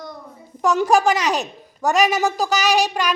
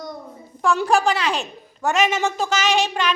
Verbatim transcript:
पंख पण आहेत. बरं आहे ना. मग तो काय आहे? प्राणी